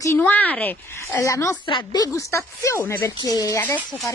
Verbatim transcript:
continuare la nostra degustazione, perché adesso faremo